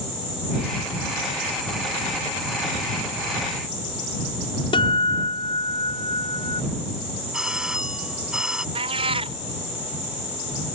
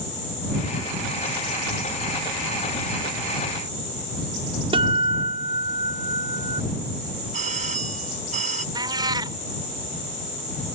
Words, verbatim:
(no speech)